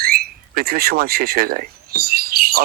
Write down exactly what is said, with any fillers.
পৃথিবীর সময় শেষ হয়ে যায়।